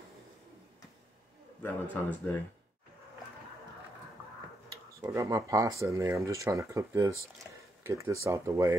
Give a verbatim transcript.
Valentine's Day. So I got my pasta in there. I'm just trying to cook this, get this out the way.